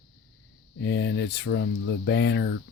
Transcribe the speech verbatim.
and it's from the Banner